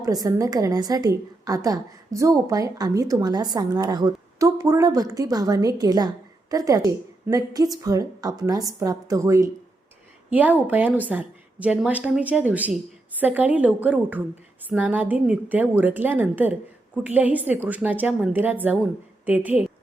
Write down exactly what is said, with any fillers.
प्रसन्न करण्यासाठी आता जो उपाय आम्ही तुम्हाला सांगणार आहोत तो पूर्ण भक्तिभावाने केला तर त्याचे नक्कीच फळ आपणास प्राप्त होईल। या उपायानुसार जन्माष्टमीच्या दिवशी सकाळी लवकर उठून स्नानादी नित्य उरकल्यानंतर कुठल्याही श्रीकृष्णाच्या मंदिरात जाऊन तेथे